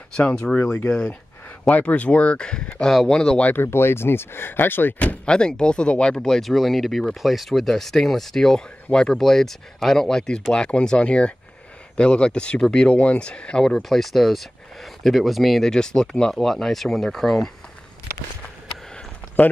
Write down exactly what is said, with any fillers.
Sounds really good. Wipers work. Uh, one of the wiper blades needs, actually, I think both of the wiper blades really need to be replaced with the stainless steel wiper blades. I don't like these black ones on here. They look like the Super Beetle ones. I would replace those if it was me. They just look a lot, lot nicer when they're chrome.